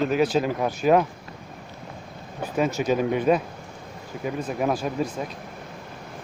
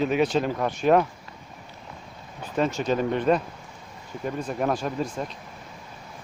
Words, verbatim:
Şimdi geçelim karşıya. Üstten çekelim bir de. Çekebilirsek, yanaşabilirsek.